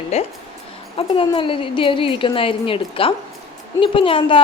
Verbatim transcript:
അപ്പോൾ ഇത് നല്ല രീതിക്കൊന്ന് അരിഞ്ഞെടുക്കാം. ഇനിയിപ്പോൾ ഞാൻ എന്താ